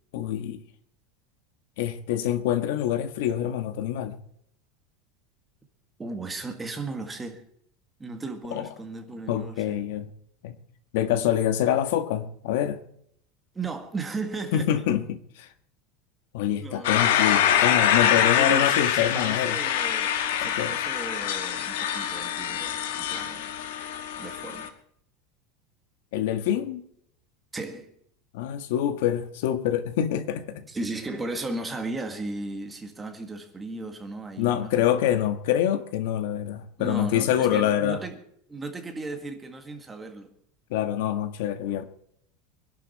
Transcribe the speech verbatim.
Uy, este se encuentra en lugares fríos, hermano, tu animal. Uh, eso, eso no lo sé. No te lo puedo Oh, responder porque no lo ok. sé. eh, De casualidad será la foca. A ver. No. Oye, está No. complicado. ¿Me podrías dar una Sí, pista, sí hermano? A te ver. puedo, sí Ok. te paso un poquito de pintura, en plan, de forma. ¿El delfín? Sí. Ah, súper, súper. Sí, sí, es que por eso no sabía si, si estaban sitios fríos o no, ahí No, no creo sabía. que no. Creo que no, la verdad. Pero no No, estoy no, es seguro, la que no verdad. te, no te quería decir que no sin saberlo. Claro, no, no, chévere, bien.